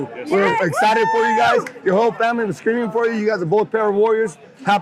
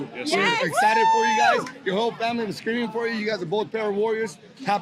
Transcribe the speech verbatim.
Yes, we're excited for you guys. Your whole family is screaming for you. You guys are both para warriors. Happy